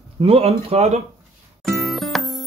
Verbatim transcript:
Nur anbraten.